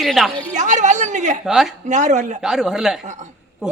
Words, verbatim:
யாரு வரல இன்னைக்கு யாரு வரல யாரு வரல